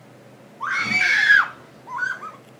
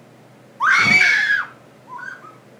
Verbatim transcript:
(no speech)